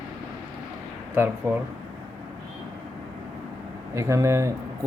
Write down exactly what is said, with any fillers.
তারপর এখানে